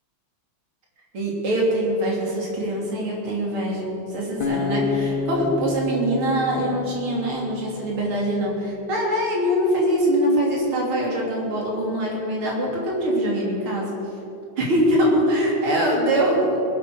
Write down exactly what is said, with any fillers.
E eu tenho inveja dessas crianças e eu tenho inveja, vou ser sincero, né? Por, por ser menina, eu não tinha, né? Não tinha essa liberdade, aí, não. Ah, véi, menina não faz isso, menina não faz isso. Tava eu jogando bola com o moleque no meio da rua porque eu não tinha videogame em casa. Então, eu deu.